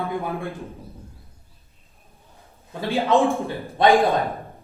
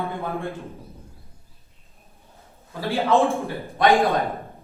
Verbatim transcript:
पे one by two, मतलब ये आउटपुट है y का वैल्यू।